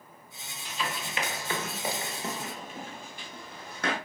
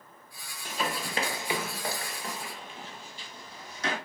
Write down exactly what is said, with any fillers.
(no speech)